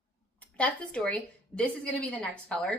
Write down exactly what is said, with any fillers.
that's the story. This is going to be the next color.